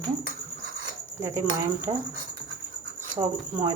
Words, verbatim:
যাতে ময়ামটা সব ময়দা